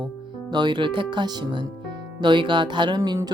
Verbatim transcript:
너희를 택하심은 너희가 다른 민족